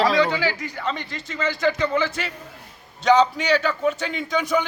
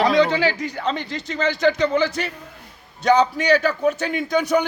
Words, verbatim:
আমি ওই জন্য আমি ডিস্ট্রিক্ট ম্যাজিস্ট্রেটকে বলেছি যে আপনি এটা করছেন ইন্টেনশনালি